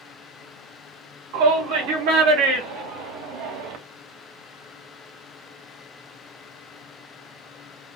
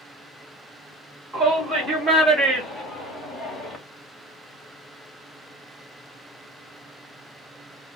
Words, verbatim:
All the humanities.